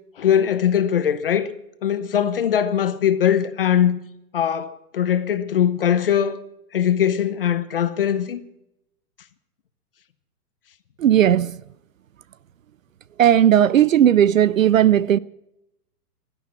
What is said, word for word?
to an ethical project, right? I mean, something that must be built and uh, protected through culture, education, and transparency. Yes, and uh, each individual, even within